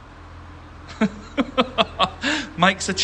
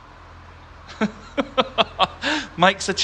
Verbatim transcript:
Mike's a